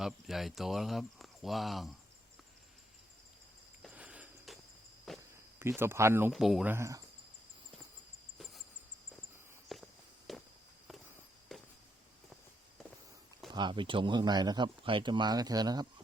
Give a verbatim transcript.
ครับใหญ่โตแล้วครับว่างพิพิธภัณฑ์หลวงปู่นะฮะพาไปชมข้างในนะครับใครจะมาก็เชิญนะครับ